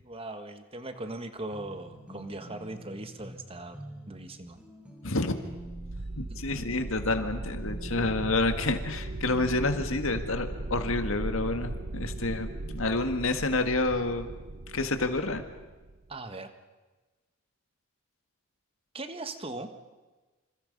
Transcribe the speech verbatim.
Wow, el tema económico con viajar de improviso está durísimo. Sí, sí, totalmente. De hecho, ahora que, que lo mencionas así, debe estar horrible, pero bueno. Este, ¿algún escenario que se te ocurra? A ver, ¿qué harías tú